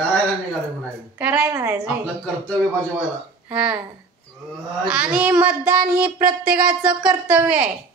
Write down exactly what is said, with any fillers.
करायला निघाले म्हणायचं कराय म्हणायचं आपलं कर्तव्य बजावायला. हा आणि मतदान हे प्रत्येकाचं कर्तव्य आहे.